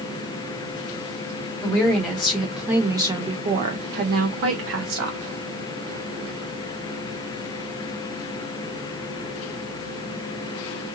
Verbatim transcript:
The weariness she had plainly shown before had now quite passed off.